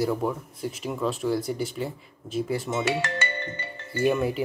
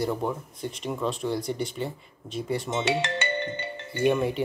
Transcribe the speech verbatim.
zero board, sixteen cross two L C D display, G P S module, E M eighteen